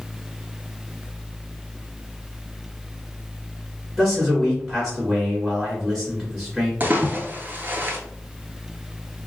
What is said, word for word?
Thus has a week passed away while I have listened to the strength